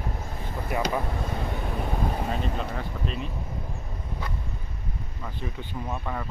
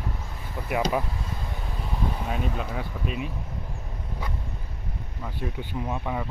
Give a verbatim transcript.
seperti apa. Nah ini belakangnya seperti ini, masih utuh semua panel